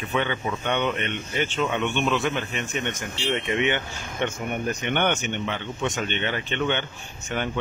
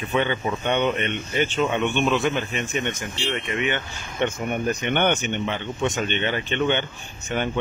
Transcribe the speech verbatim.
que fue reportado el hecho a los números de emergencia en el sentido de que había personas lesionadas. Sin embargo, pues al llegar aquí al lugar se dan cuenta